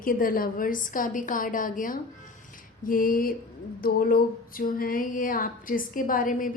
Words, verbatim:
कि the lovers का भी कार्ड आ गया। ये दो लोग जो हैं, ये आप जिसके बारे में भी